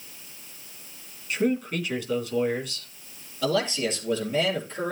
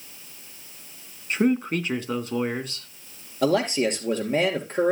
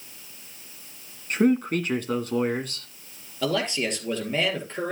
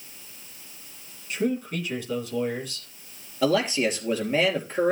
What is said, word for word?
Shrewd creatures, those lawyers. Alexius was a man of courage.